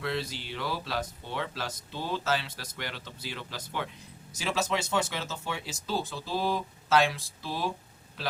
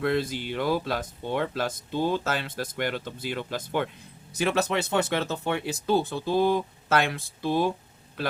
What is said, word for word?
over zero plus four plus two times the square root of zero plus four. zero plus four is four. Square root of four is two. So two times two plus